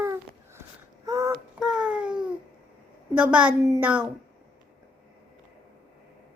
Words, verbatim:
Ok. No, but no.